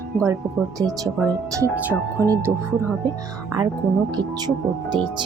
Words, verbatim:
গল্প করতে ইচ্ছে করে। ঠিক যখনই দুপুর হবে আর কোনো কিচ্ছু করতে ইচ্ছে